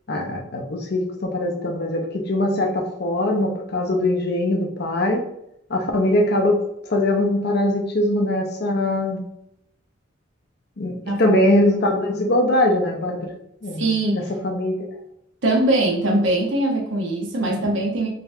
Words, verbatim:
a, os ricos estão parasitando, mas é porque, de uma certa forma, por causa do engenho do pai, a família acaba fazendo um parasitismo dessa... que também é resultado da desigualdade, né, Bárbara? Sim. Dessa família. Também, também tem a ver com isso, mas também tem